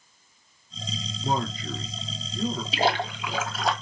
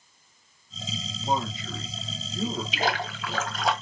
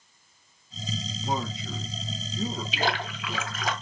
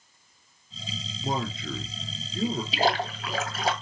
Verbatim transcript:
Marcher, you're